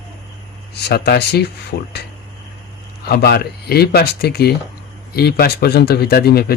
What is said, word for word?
সাতাশি ফুট। আবার এই পাশ থেকে এই পাশ পর্যন্ত ফিতা দিয়ে মেপে